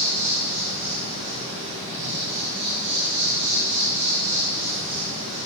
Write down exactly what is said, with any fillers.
(no speech)